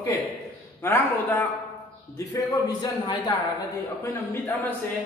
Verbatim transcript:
Okay, ngarang loda defect of vision hai ta ragadi akoina mit amase